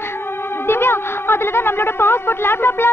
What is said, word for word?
திவ்யா, அதுலதான் நம்மளோட பாஸ்போர்ட் லேப்டாப்ல